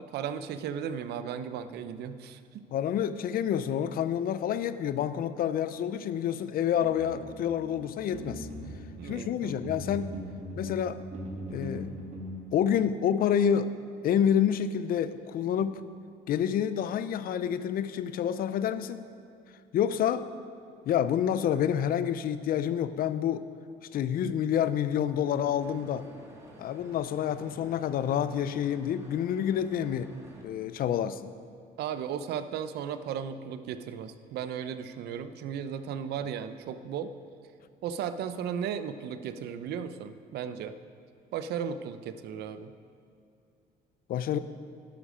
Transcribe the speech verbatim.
Paramı çekebilir miyim abi? Hangi bankaya gidiyor? Paranı çekemiyorsun. Onu kamyonlar falan yetmiyor. Banknotlar değersiz olduğu için biliyorsun, eve arabaya kutuyaları doldursan yetmez. Şimdi şunu diyeceğim. Yani sen mesela e, o gün o parayı en verimli şekilde kullanıp geleceğini daha iyi hale getirmek için bir çaba sarf eder misin? Yoksa ya bundan sonra benim herhangi bir şeye ihtiyacım yok. Ben bu işte yüz milyar milyon doları aldım da ha, bundan sonra hayatımın sonuna kadar rahat yaşayayım deyip gününü gün etmeye mi e, çabalarsın? Abi o saatten sonra para mutluluk getirmez. Ben öyle düşünüyorum. Çünkü zaten var yani çok bol. O saatten sonra ne mutluluk getirir biliyor musun? Bence. Başarı mutluluk getirir abi. Başarı